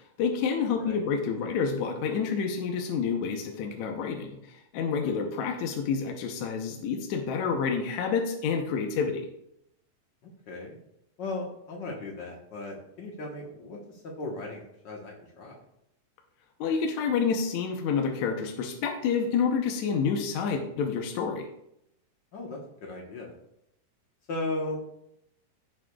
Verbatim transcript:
They can help you to break through writer's block by introducing you to some new ways to think about writing. And regular practice with these exercises leads to better writing habits and creativity. Okay. Well, I want to do that, but can you tell me what's a simple writing exercise I can try? Well, you could try writing a scene from another character's perspective in order to see a new side of your story. Oh, that's a good idea. So,